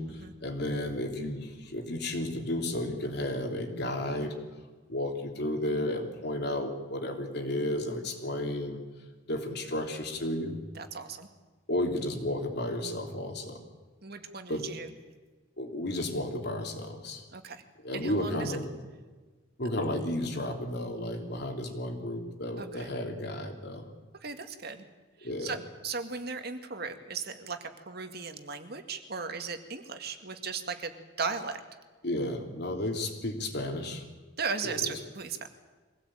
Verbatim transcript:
Mm-hmm. And then if you if you choose to do so, you can have a guide walk you through there and point out what everything is and explain different structures to you. That's awesome. Or you could just walk it by yourself also. Which one But did you do? we just walked it by ourselves. Okay. And And we how were long kind does of it? we were kind of like eavesdropping though, like behind this one group that, that Okay. had a guide though. Okay, that's good. So, Yeah. so when they're in Peru, is it like a Peruvian language or is it English with just like a dialect? Yeah. No, they speak Spanish. No, is it Yeah. Swiss policeman?